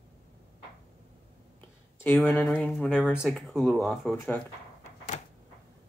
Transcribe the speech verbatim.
Taywin and Rain, whatever. It's like a cool little off-road truck.